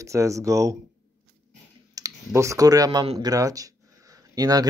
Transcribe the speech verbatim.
w C S G O. Bo skoro ja mam grać i nagrać